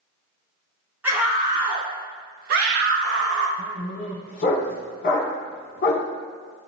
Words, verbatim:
(no speech)